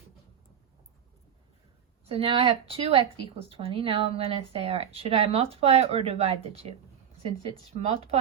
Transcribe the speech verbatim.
So now I have two x equals twenty. Now I'm going to say, all right, should I multiply or divide the two? Since it's multiplying